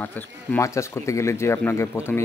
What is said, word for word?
মাছ চাষ মাছ চাষ করতে গেলে যে আপনাকে প্রথমে